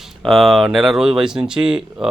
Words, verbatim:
నెల రోజు వయసు నుంచి